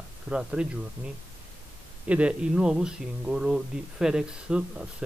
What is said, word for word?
tra tre giorni, ed è il nuovo singolo di Fedex